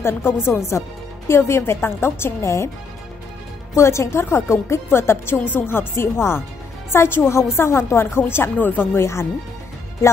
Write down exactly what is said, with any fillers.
tấn công dồn dập, Tiêu Viêm phải tăng tốc tránh né. Vừa tránh thoát khỏi công kích vừa tập trung dung hợp dị hỏa, Sai Chủ Hồng Sa hoàn toàn không chạm nổi vào người hắn.